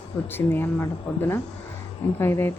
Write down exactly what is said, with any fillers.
వచ్చింది అన్నమాట పొద్దున. ఇంకా ఇదైతే